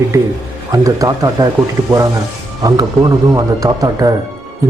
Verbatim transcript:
விட்டு அந்த தாத்தாட்ட கூட்டிகிட்டு போகிறாங்க. அங்கே போனதும் அந்த தாத்தாட்ட